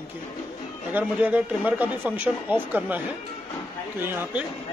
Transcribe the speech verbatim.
अगर मुझे अगर ट्रिमर का भी फंक्शन ऑफ करना है तो यहाँ पे